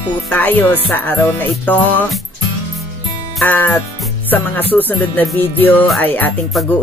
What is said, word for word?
po tayo sa araw na ito. At sa mga susunod na video ay ating pag-uusapan